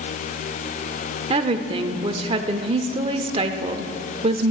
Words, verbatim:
Everything which had been hastily stifled was